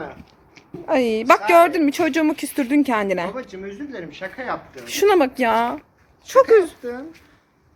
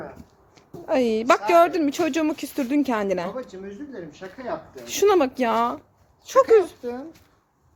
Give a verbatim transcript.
Ay bak gördün mü, çocuğumu küstürdün kendine. Babacığım özür dilerim, şaka yaptım. Şuna bak ya. Çok üzdün.